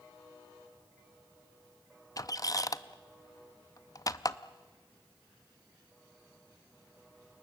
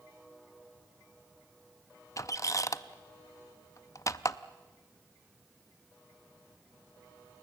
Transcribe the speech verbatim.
(no speech)